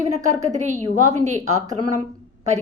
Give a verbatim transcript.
ജീവനക്കാർക്കെതിരെ യുവാവിന്റെ ആക്രമണം.